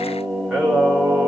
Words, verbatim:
Hello.